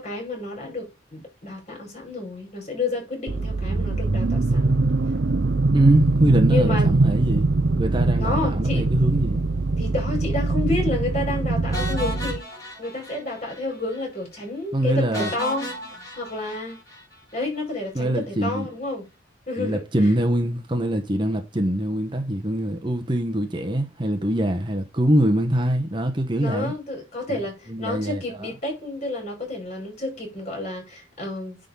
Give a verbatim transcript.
cái mà nó đã được đào tạo sẵn rồi, nó sẽ đưa ra quyết định theo cái mà nó được đào tạo sẵn. Ừ, quy định nó mà... sẵn là cái gì? Người ta đang đó, đào tạo chị... theo cái hướng gì? Thì đó, chị đang không biết là người ta đang đào tạo theo hướng gì. Người ta sẽ đào tạo theo hướng là kiểu tránh có cái tập là... thể to, hoặc là đấy, nó có thể là tránh tập thể chị... to, đúng không? Chị lập trình theo nguyên, có nghĩa là chị đang lập trình theo nguyên tắc gì? Có nghĩa là ưu tiên tuổi trẻ hay là tuổi già hay là cứu người mang thai, đó kiểu kiểu vậy. Nó có thể là nó chưa kịp detect, tức là nó có thể là nó chưa kịp gọi là uh,